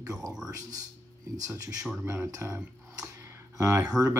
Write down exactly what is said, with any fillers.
go over in such a short amount of time. Uh, I heard about